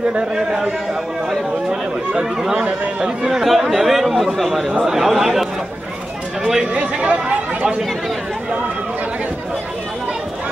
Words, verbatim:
हमारे